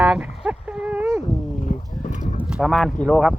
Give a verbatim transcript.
ประมาณกิโลครับ